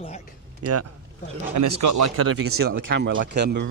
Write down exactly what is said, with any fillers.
Black. Yeah. And it's got like, I don't know if you can see that on the camera, like a